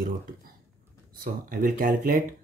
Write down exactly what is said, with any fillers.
zero two. So I will calculate